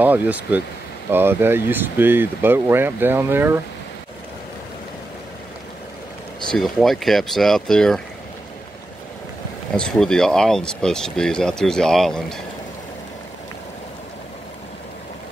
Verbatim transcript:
Obvious, but uh, that used to be the boat ramp down there. See the whitecaps out there. That's where the island's supposed to be, is out there's the island.